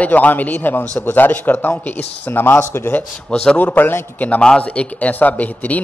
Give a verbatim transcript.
जो आमिलीन है मैं उनसे गुजारिश करता हूँ कि इस नमाज को जो है वो ज़रूर पढ़ लें, क्योंकि नमाज एक ऐसा बेहतरीन